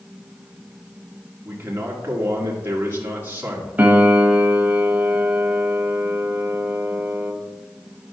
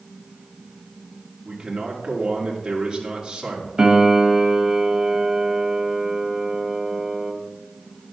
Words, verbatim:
We cannot go on if there is not silence.